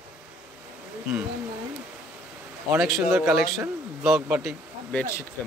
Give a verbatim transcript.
হুম অনেক সুন্দর collection block batik bedsheet